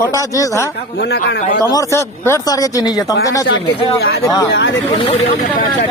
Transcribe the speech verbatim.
छोटा चीज है तुम्हारे से पेट साड़ के चीनी है तुमके ना चीनी